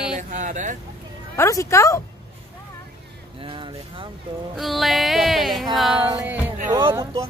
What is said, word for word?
Alejara. Baru si kau? Ya, alejam tuh. Leha. Oh, butuh.